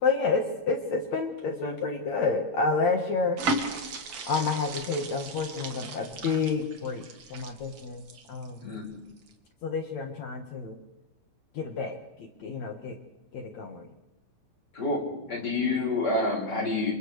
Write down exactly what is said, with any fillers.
But yeah, it's it's it's been it's been pretty good. Uh, last year, um, I had to take unfortunately a, a big break for my business. Um, mm. So this year I'm trying to get it back, get, you know, get get it going. Cool. And do you um, how do you